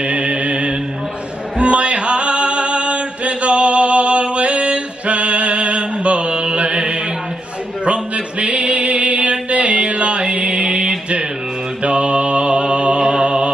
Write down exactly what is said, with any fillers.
My heart is always trembling from the clear daylight till dawn.